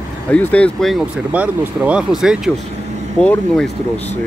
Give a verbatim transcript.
Ahí ustedes pueden observar los trabajos hechos por nuestros